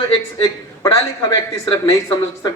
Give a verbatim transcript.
एक एक पढ़ा लिखा व्यक्ति सिर्फ नहीं समझ सकता